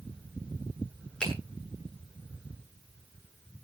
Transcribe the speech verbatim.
(no speech)